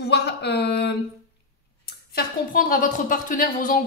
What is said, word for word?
pouvoir euh, faire comprendre à votre partenaire vos angoisses.